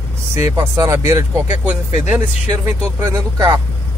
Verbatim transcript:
Você passar na beira de qualquer coisa fedendo, esse cheiro vem todo para dentro do carro.